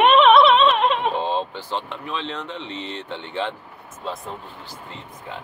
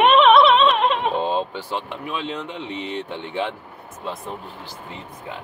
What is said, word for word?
Ó, o pessoal tá me olhando ali, tá ligado? Situação dos distritos, cara.